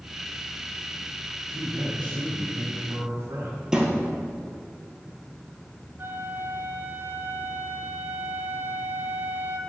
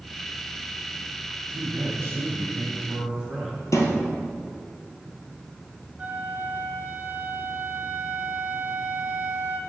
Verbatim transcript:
You had Susie think you were her friend.